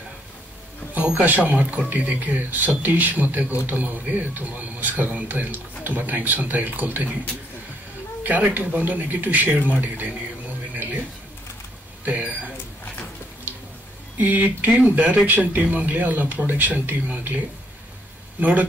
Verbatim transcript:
ಅವಕಾಶ ಮಾಡಿಕೊಟ್ಟಿದ್ದಕ್ಕೆ ಸತೀಶ್ ಮತ್ತು ಗೌತಮ್ ಅವ್ರಿಗೆ ತುಂಬ ನಮಸ್ಕಾರ ಅಂತ ತುಂಬ ಥ್ಯಾಂಕ್ಸ್ ಅಂತ ಹೇಳ್ಕೊಳ್ತೀನಿ. ಕ್ಯಾರೆಕ್ಟರ್ ಬಂದು ನೆಗೆಟಿವ್ ಶೇಡ್ ಮಾಡಿದ್ದೀನಿ ಮೂವಿನಲ್ಲಿ. ಮತ್ತು ಈ ಟೀಮ್, ಡೈರೆಕ್ಷನ್ ಟೀಮ್ ಆಗಲಿ ಅಲ್ಲ ಪ್ರೊಡಕ್ಷನ್ ಟೀಮ್ ಆಗಲಿ ನೋಡೋಕ್ಕೆ